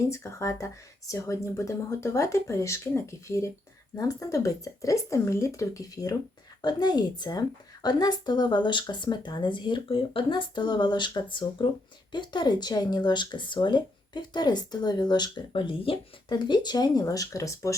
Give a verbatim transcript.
Українська хата. Сьогодні будемо готувати пиріжки на кефірі. Нам знадобиться триста мілілітрів кефіру, одне яйце, одна столова ложка сметани з гіркою, одна столова ложка цукру, півтори чайні ложки солі, півтори столові ложки олії та дві чайні ложки розпушувача.